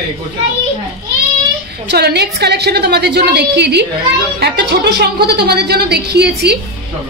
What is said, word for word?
চলো নেক্সট কালেকশনে তোমাদের জন্য দেখিয়ে দিই। একটা ছোট শঙ্খ তো তোমাদের জন্য দেখিয়েছি,